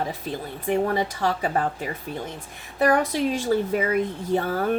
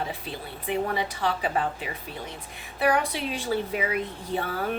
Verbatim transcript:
of feelings. They want to talk about their feelings. They're also usually very young